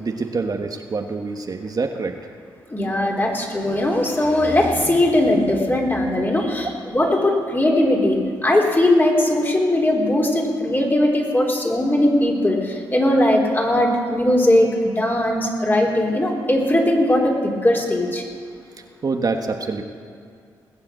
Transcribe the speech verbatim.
digital arrest. What do we say? Is that correct? Yeah, that's true. You know, so let's see it in a different angle. You know, what about creativity? I feel like social media boosted creativity for so many people. You know, like art, music, dance, writing. You know, everything got a bigger stage. Oh, that's absolutely